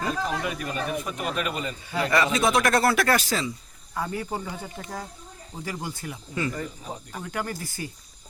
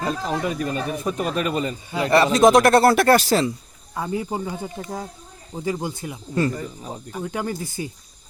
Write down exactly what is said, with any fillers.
Counter দিবেন না, সত্য কথাটা বলেন। আপনি কত টাকা কন্ট্রাক্টে আসছেন? আমি পনেরো হাজার টাকা ওদের বলছিলাম, ওইটা আমি দিছি।